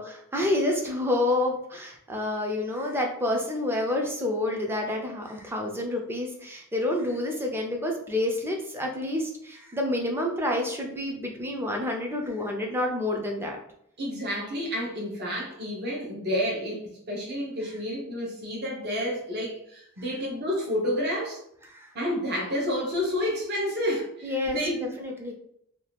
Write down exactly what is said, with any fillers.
I just hope, uh, you know, that person, whoever sold that at a thousand rupees, they don't do this again, because bracelets, at least the minimum price should be between one hundred to two hundred, not more than that. Exactly, and in fact, even there, in, especially in Kashmir, you will see that there's like they take those photographs, and that is also so expensive. Yes, They definitely.